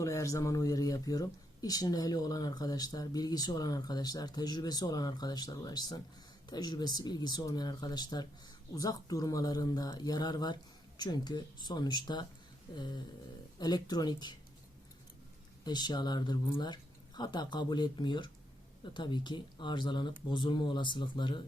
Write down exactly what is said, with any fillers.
Her zaman uyarı yapıyorum. İşin ehli olan arkadaşlar, bilgisi olan arkadaşlar, tecrübesi olan arkadaşlar ulaşsın. Tecrübesi, bilgisi olmayan arkadaşlar uzak durmalarında yarar var. Çünkü sonuçta e, elektronik eşyalardır bunlar. Hata kabul etmiyor. Ve tabii ki arızalanıp bozulma olasılıkları